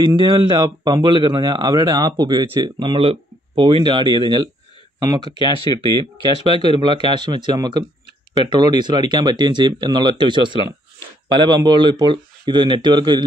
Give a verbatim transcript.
ഇന്ത്യയിലെ ആ പമ്പുകൾ കയറുന്ന കഴിഞ്ഞാൽ അവരുടെ ആപ്പ് ഉപയോഗിച്ച് നമ്മൾ പോയിൻ്റ് ആഡ് ചെയ്ത് കഴിഞ്ഞാൽ നമുക്ക് ക്യാഷ് കിട്ടുകയും ക്യാഷ് ബാക്ക് വരുമ്പോൾ ആ ക്യാഷ് വെച്ച് നമുക്ക് പെട്രോളോ ഡീസലോ അടിക്കാൻ പറ്റുകയും ചെയ്യും എന്നുള്ള ഒറ്റ വിശ്വാസത്തിലാണ്. പല പമ്പുകളിലും ഇപ്പോൾ ഇത് നെറ്റ്വർക്ക്